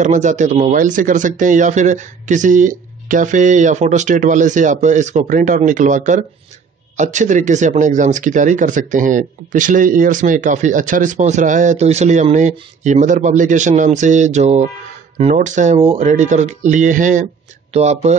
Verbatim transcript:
करना चाहते हैं तो मोबाइल से कर सकते हैं, या फिर किसी कैफ़े या फोटोस्टेट वाले से आप इसको प्रिंट आउट निकलवा कर अच्छे तरीके से अपने एग्ज़ाम्स की तैयारी कर सकते हैं। पिछले ईयर्स में काफ़ी अच्छा रिस्पांस रहा है, तो इसलिए हमने ये मदर पब्लिकेशन नाम से जो नोट्स हैं वो रेडी कर लिए हैं। तो आप